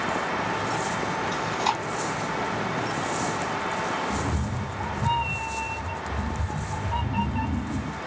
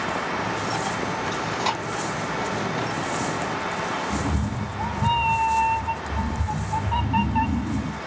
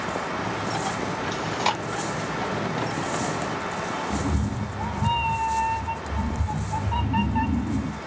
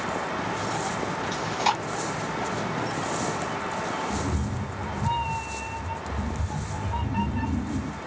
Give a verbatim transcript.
(no speech)